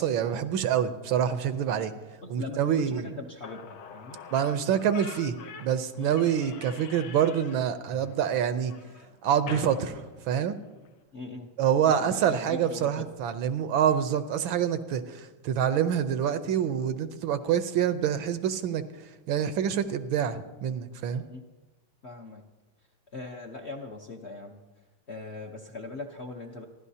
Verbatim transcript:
يعني ما بحبوش قوي بصراحه، مش هكدب عليك، بص، ومش لا ما تدخلش حاجه انت ناوي. مش حاببها، فاهمني؟ ما انا مش ناوي اكمل فيه، بس ناوي كفكره برضو ان انا ابدا يعني اقعد بيه فتره، فاهم؟ م-م. هو لا بص، اسهل حاجه خليك في بصراحه المجال. تتعلمه، اه بالظبط، اسهل حاجه انك ت- تتعلمها دلوقتي، وان انت تبقى كويس فيها، بحيث بس انك يعني محتاجه شويه ابداع منك، فاهم؟ م-م. فاهمك. آه لا يا عم، بسيطه يا عم. آه بس خلي بالك، حاول ان انت